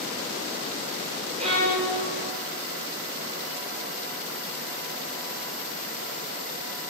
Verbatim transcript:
(no speech)